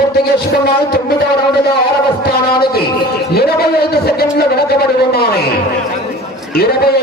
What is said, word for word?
పూర్తి చేసుకున్నాయి. తొమ్మిదవ రౌండ్లో ఆరవ స్థానానికి ఇరవై ఐదు సెకండ్లు వెనకబడి ఉన్నాయి. ఇరవై